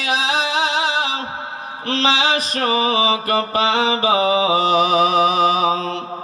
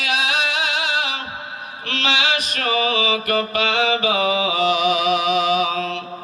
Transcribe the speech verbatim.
মাশোক পাব